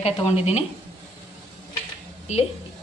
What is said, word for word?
ತೊಗೊಂಡಿದ್ದೀನಿ. ಇಲ್ಲಿ